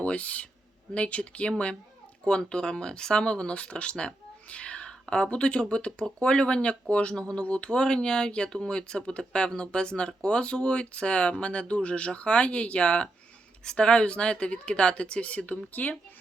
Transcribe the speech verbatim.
ось нечіткими контурами. Саме воно страшне. Будуть робити проколювання кожного новоутворення. Я думаю, це буде, певно, без наркозу. Це мене дуже жахає. Я стараюсь, знаєте, відкидати ці всі думки.